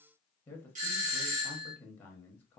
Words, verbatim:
They're the three great African diamonds